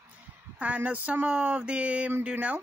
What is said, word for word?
And some of them do know.